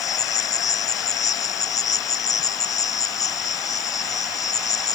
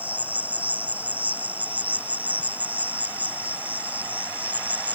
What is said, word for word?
(no speech)